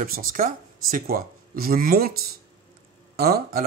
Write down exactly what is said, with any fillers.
absence K, c'est quoi? Je monte un à la